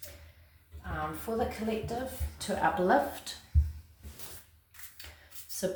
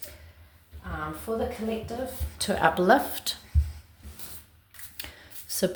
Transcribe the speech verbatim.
um, for the collective to uplift,